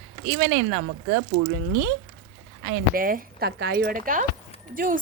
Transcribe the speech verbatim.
ഇവനെ നമുക്ക് പുഴുങ്ങി അതിൻ്റെ കക്കായി എടുക്കാം ജ്യൂസ്